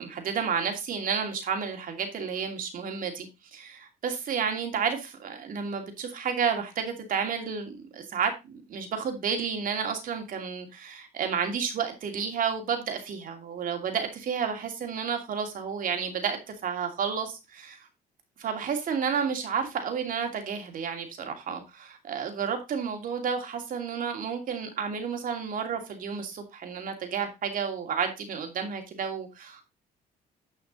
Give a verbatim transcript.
محددة مع نفسي إن أنا مش هاعمل الحاجات اللي هي مش مهمة دي. بس يعني أنت عارف لمّا بتشوف حاجة محتاجة تتعمل ساعات مش باخد بالي إن أنا أصلًا كان ما عنديش وقت ليها وبابدأ فيها، ولو بدأت فيها باحس إن أنا خلاص أهو يعني بدأت فهاخلّص، فباحس إن أنا مش عارفة أوي إن أنا أتجاهل يعني بصراحة. آآ جرّبت الموضوع ده وحاسة إن أنا ممكن أعمله مثلًا مرّة في اليوم الصبح، إن أنا أتجاهل حاجة وأعدّي من قدّامها كده و